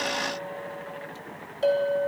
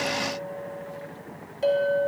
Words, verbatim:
(no speech)